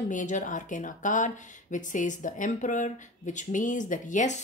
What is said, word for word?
major arcana card which says the Emperor, which means that yes,